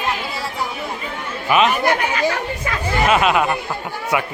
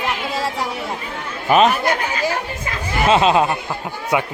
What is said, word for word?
हा